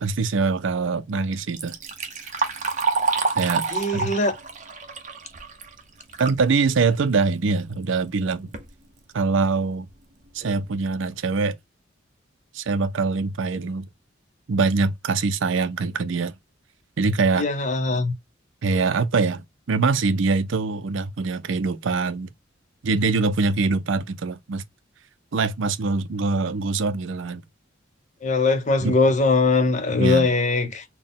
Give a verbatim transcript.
Pasti saya bakal nangis sih itu. Kayak Gila. kan tadi saya tuh udah ini ya, udah bilang kalau saya punya anak cewek, saya bakal limpahin banyak kasih sayang kan ke dia. Jadi kayak Iya, heeh. kayak apa ya? Memang sih dia itu udah punya kehidupan. Jadi dia juga punya kehidupan gitu loh. Mas, life must go, go goes on gitu lah kan. Ya, life must goes on. Ya, Like,